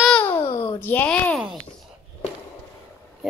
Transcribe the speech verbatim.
Oh, yay!